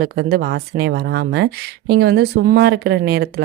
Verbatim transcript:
வந்து வாசனை வராமல் நீங்கள் வந்து சும்மா இருக்கிற நேரத்தில்